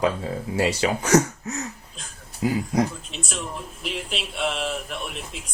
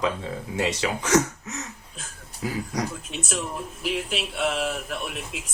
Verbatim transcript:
nation. Okay, so do you think uh, the Olympics